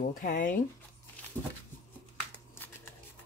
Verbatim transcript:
Okay.